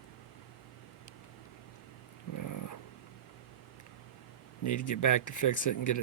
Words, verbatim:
Uh, need to get back to fix it and get it